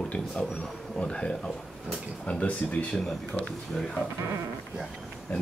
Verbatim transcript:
Putting out a lot, all the hair out. Okay. Under sedation, uh, because it's very hard for. Yeah. And